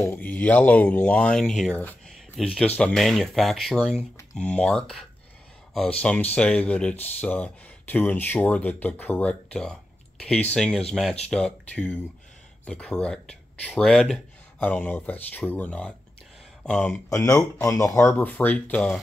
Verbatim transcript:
Yellow line here is just a manufacturing mark. Uh, some say that it's uh, to ensure that the correct uh, casing is matched up to the correct tread. I don't know if that's true or not. Um, a note on the Harbor Freight uh,